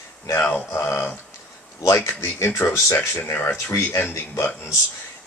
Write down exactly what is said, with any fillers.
Now, uh, like the intro section, there are three ending buttons,